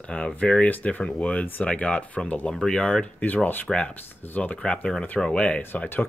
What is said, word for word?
uh, various different woods that I got from the lumber yard. These are all scraps. This is all the crap they're going to throw away. So I took